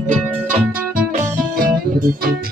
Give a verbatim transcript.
(no speech)